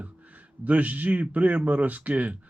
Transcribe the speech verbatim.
Дожді, приморозки,